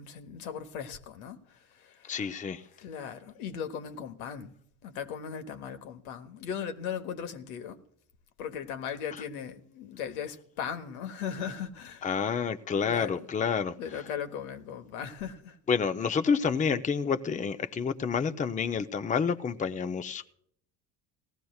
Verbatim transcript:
un sabor fresco, ¿no? Sí, sí. Claro, y lo comen con pan. Acá comen el tamal con pan. Yo no le, no le encuentro sentido, porque el tamal ya tiene, ya, ya es pan, ¿no? Ah, claro, Claro, claro. pero acá lo comen con pan. Bueno, nosotros también aquí en Guate- en- aquí en Guatemala también el tamal lo acompañamos